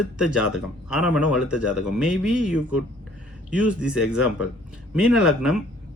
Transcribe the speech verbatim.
வலுத்த ஜாதகம், ஆறாம் இடம் வலுத்த ஜாதகம். Maybe you good use this example. மீன லக்னம்